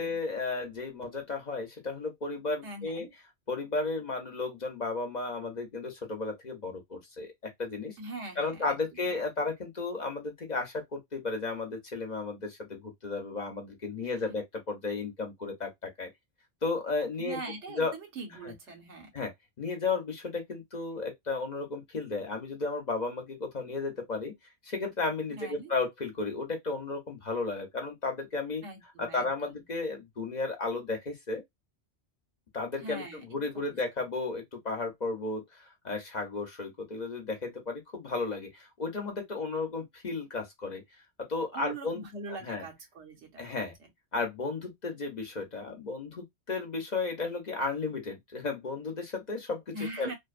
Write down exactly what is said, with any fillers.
অ্যা যেই মজাটা হয় সেটা হলো হ্যাঁ, পরিবারকে হ্যাঁ। পরিবারের মানু লোকজন বাবা-মা আমাদের কিন্তু ছোটবেলা থেকে বড় করছে। একটা জিনিস। হ্যাঁ, কারণ হ্যাঁ, তাদেরকে একদম। অ্যা তারা কিন্তু আমাদের থেকে আশা করতেই পারে যে আমাদের ছেলে-মেয়ে আমাদের সাথে ঘুরতে যাবে বা আমাদেরকে নিয়ে যাবে একটা পর্যায়ে ইনকাম করে তার টাকায়। তো অ্যা নিয়ে হ্যাঁ, এটা যা একদমই ঠিক হ্যাঁ, বলেছেন। হ্যাঁ। হ্যাঁ, নিয়ে যাওয়ার বিষয়টা কিন্তু একটা অন্যরকম ফিল দেয়। আমি যদি আমার বাবা-মাকে কোথাও নিয়ে যেতে পারি, সেক্ষেত্রে আমি নিজেকে হ্যাঁ। প্রাউড ফিল করি। ওটা একটা অন্যরকম ভালো লাগা। কারণ তাদেরকে আমি আ একদম, তারা একদম। আমাদেরকে দুনিয়ার আলো দেখাইছে। তাদেরকে আমি হ্যাঁ, একটু ঘুরে, ঘুরে একদমই। দেখাবো, একটু পাহাড়-পর্বত, আ সাগর, সৈকত এগুলো যদি দেখাইতে পারি খুব ভালো লাগে। ওইটার মধ্যে একটা অন্যরকম ফিল কাজ করে। আ তো আর অন্যরকম বন্ধু ভালো লাগা হ্যাঁ, কাজ করে যেটা বলা হ্যাঁ। যায়। আর বন্ধুত্বের যে বিষয়টা, বন্ধুত্বের বিষয় এটা হলো কি আনলিমিটেড। বন্ধুদের সাথে সবকিছু শেয়ার